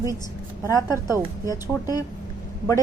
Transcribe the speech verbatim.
बीच भरा तरताऊ या छोटे